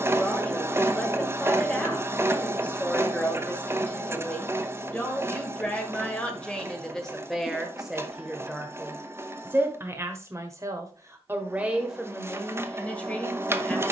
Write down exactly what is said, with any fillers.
Roger, let's fight it out, said the Story Girl discontentedly. Don't you drag my Aunt Jane into this affair, said Peter darkly. Is it, I asked myself, a ray from the moon penetrating from